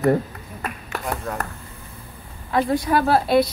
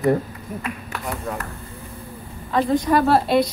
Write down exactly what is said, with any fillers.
Also ich habe echt